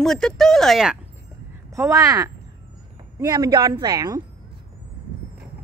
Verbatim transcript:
มืดตื้อๆเลยอ่ะเพราะว่าเนี่ยมันย้อนแสง